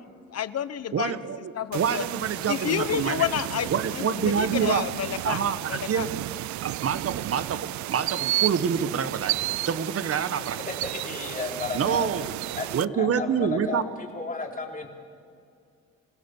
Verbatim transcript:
I don't really buy this stuff. Why do you if you really wanna, I what what do you do? Ama akia mata ko mata ko mata ko pulu ko mutu perang pada. So ko pe grana apa? No. When you when you when people wanna come in